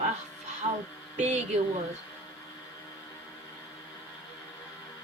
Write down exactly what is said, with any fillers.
of how big it was.